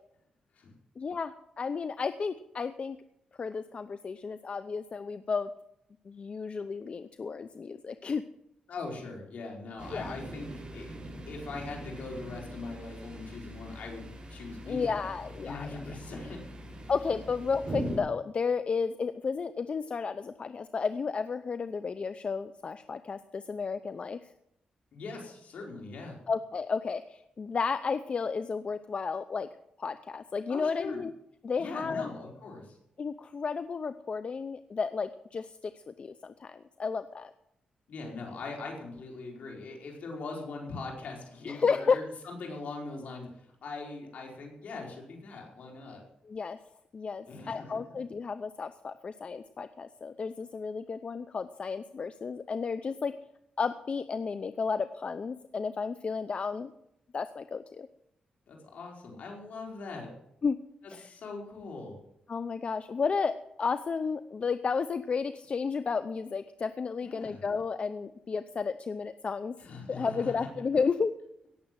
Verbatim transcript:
Yeah, I mean, I think I think per this conversation, it's obvious that we both usually lean towards music. Oh, sure. Yeah, no, Yeah. I I think I if I had to go the rest of my life only choosing one, I would choose music, Yeah, yeah, yeah, yeah, yeah. one hundred percent. Okay, but real quick though, there is it wasn't it didn't start out as a podcast, but have you ever heard of the radio show slash podcast This American Life? Yes, certainly, yeah. Okay, okay. That I feel is a worthwhile, like, podcast. Like, you Oh, know what I sure. mean? They Yeah, have no, of course. incredible reporting that, like, just sticks with you sometimes. I love that. Yeah, no, I I completely agree. I if there was one podcast you or something along those lines, I I think, yeah, it should be that. Why not? Yes, yes. I also do have a soft spot for science podcasts, so there's this really good one called Science Versus, and they're just, like, upbeat and they make a lot of puns, and if I'm feeling down, that's my go-to. That's awesome. I love that. That's so cool. Oh my gosh, what a awesome like, that was a great exchange about music. Definitely gonna Yeah. go and be upset at two-minute songs. Have a good afternoon.